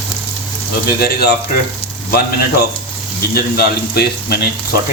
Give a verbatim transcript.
Okay guys, after one minute of ginger and garlic paste मैंने saute